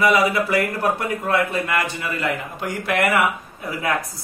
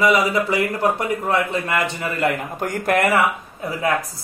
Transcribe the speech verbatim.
എന്നാൽ അതിന്റെ പ്ലെയിന് പെർപെൻഡിക്കുലർ ആയിട്ടുള്ള ഇമാജിനറി ലൈനാണ്. അപ്പൊ ഈ പേന അതിന്റെ ആക്സിസ്